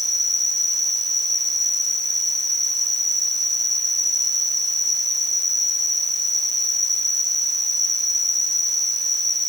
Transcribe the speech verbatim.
(no speech)